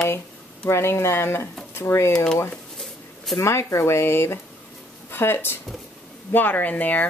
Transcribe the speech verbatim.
running them through the microwave, put water in there,